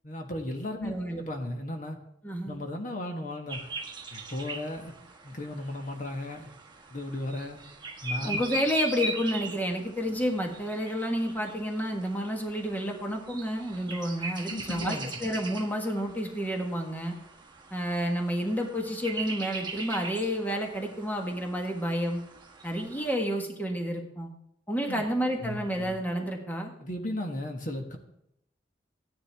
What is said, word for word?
அப்புறம் எல்லாருமே என்ன நினைப்பாங்க. என்னன்னா, ஆஹ. நம்ம தான்டா வாழணும் வாழ்ந்தா. போற, இன்கிரிமெண்ட் பண்ண மாட்றாங்க. இது இப்படி வர, நான் உங்க வேலையே அப்படி இருக்கும்னு நெனைக்கிறேன். எனக்கு தெரிஞ்சு மத்த வேலைகள்லாம் நீங்க பார்த்தீங்கன்னா, இந்த மாரிலாம் சொல்லிட்டு வெளில போனா போங்க அப்படின்ருவாங்க. அதுவும் ப்ராஜெக்ட் வேற மூணு மாசம் நோட்டீஸ் பீரியடும்பாங்க. அ நம்ம எந்த பொசிஷன்லேருந்து மேல திரும்ப அதே வேலை கிடைக்குமா? அப்படிங்கிற மாதிரி பயம். நெறைய யோசிக்க வேண்டியது இருக்கும். உங்களுக்கு அந்த மாரி தருணம் ஏதாவது நடந்திருக்கா? இது எப்படின்னாங்க, சில க